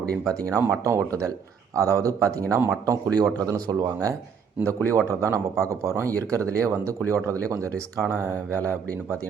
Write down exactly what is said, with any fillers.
அப்படின்னு பார்த்தீங்கன்னா மட்டம் ஓட்டுதல். அதாவது பார்த்தீங்கன்னா மட்டம் குழி ஓட்டுறதுன்னு சொல்லுவாங்க. இந்த குழி ஓட்டுறது தான் நம்ம பார்க்க போகிறோம். இருக்கிறதுலே வந்து குழி ஓட்டுறதுலேயே கொஞ்சம் ரிஸ்க்கான வேலை அப்படின்னு பார்த்தீங்கன்னா